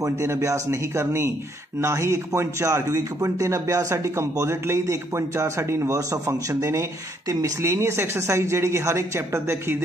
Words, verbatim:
Point तीन अभ्यास नहीं करनी, ना ही एक पॉइंट चार क्योंकि एक पॉइंट तीन अभ्यास साडी कंपोजिट लई ते एक पॉइंट चार साडी इनवर्स ऑफ फंक्शन दे ने। ते मिसलेनियस एक्सरसाइज जिहड़ी कि हर एक चैप्टर दे अखीर